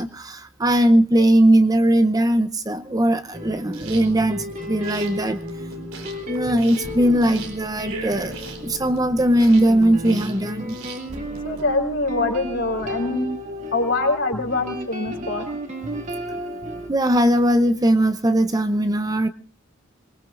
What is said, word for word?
and playing in the rain dance uh, or uh, rain dance been like that. Uh, it's been like that. Uh, some of the enjoyments we have done. So tell me, what is uh, I mean, uh, why Hyderabad is famous for? The Hyderabad is famous for the Charminar,